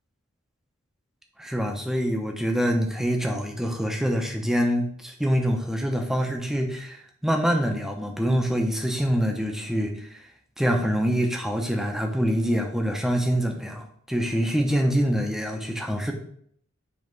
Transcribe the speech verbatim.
是吧？所以我觉得你可以找一个合适的时间，用一种合适的方式去慢慢的聊嘛，不用说一次性的就去，这样很容易吵起来，他不理解或者伤心怎么样，就循序渐进的也要去尝试。